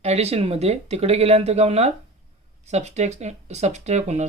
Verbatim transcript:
ॲडिशनमध्ये तिकडे गेल्यानंतर काय होणार, सबस्ट्रॅक्ट सबस्ट्रॅक्ट होणार.